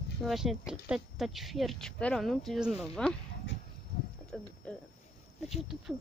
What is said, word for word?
No właśnie ta, ta ćwierć peronu tu jest nowa. Znaczy tu